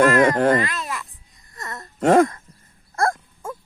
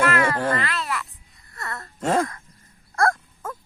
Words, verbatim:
Malas. Hah? Oh, oh,